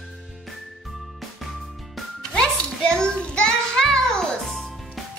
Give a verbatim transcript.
Let's build the house.